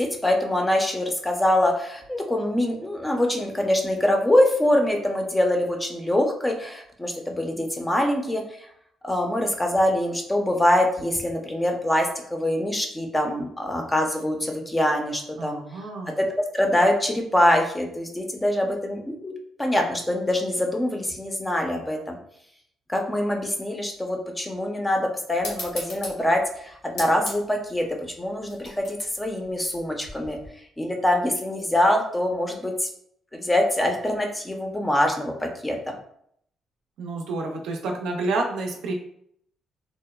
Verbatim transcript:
Поэтому она еще и рассказала, ну, таком ми ну, в очень, конечно, игровой форме, это мы делали, в очень легкой, потому что это были дети маленькие. Мы рассказали им, что бывает, если, например, пластиковые мешки там оказываются в океане, что там от Ага. этого страдают черепахи. То есть дети даже об этом, м, понятно, что они даже не задумывались и не знали об этом. Как мы им объяснили, что вот почему не надо постоянно в магазинах брать одноразовые пакеты, почему нужно приходить со своими сумочками. Или там, если не взял, то, может быть, взять альтернативу бумажного пакета. Ну, здорово. То есть так наглядно и с при